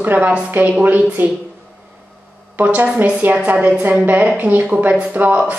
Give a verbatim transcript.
Cukrovarskej ulici. Počas mesiaca december knihkupectvo